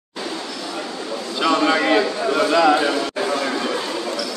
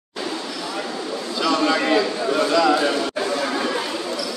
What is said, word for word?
Ciao ragazzi.